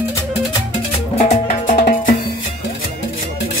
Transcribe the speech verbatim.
(no speech)